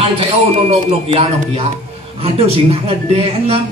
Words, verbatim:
Antai oh no no Nokia Nokia. Aduh sing nak ngeden lah.